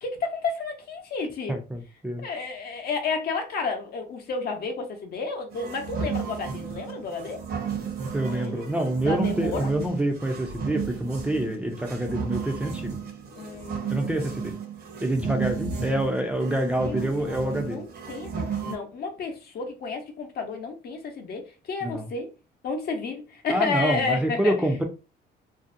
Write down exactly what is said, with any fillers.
que que tá acontecendo aqui, gente? É, é, é aquela cara, o seu já veio com S S D? Mas tu lembra do H D? Não lembra do H D? Eu lembro. Não, o meu, não, te, o meu não veio com S S D porque eu montei ele. Ele tá com H D do meu P C antigo. Eu não tenho S S D. Ele é devagar, viu? É, é, é, o gargalo dele é o, é o H D. Não, uma pessoa que conhece de computador e não tem S S D, quem é não. você? Onde você vive? Ah, não. Mas quando eu comprei...